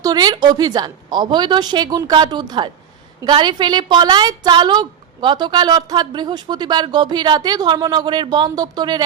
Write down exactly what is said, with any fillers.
দপ্তরের অভিযান, অবৈধ সেগুন কাঠ উদ্ধার, গাড়ি ফেলে পলায় চালক। গতকাল অর্থাৎ বৃহস্পতিবার গভীর রাতে ধর্মনগরের বন দপ্তরের